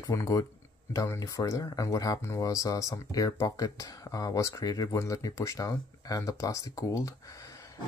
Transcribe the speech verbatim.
it wouldn't go down any further, and what happened was uh, some air pocket uh, was created, wouldn't let me push down, and the plastic cooled,